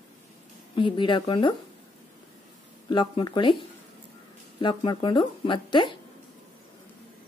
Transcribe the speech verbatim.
ಈ ಬೀಡ್ ಹಾಕೊಂಡು ಲಾಕ್ ಮಾಡ್ಕೊಳ್ಳಿ. ಲಾಕ್ ಮಾಡ್ಕೊಂಡು ಮತ್ತೆ